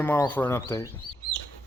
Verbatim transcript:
tomorrow for an update.